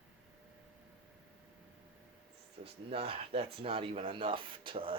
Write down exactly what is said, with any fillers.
It's just not, that's not even enough to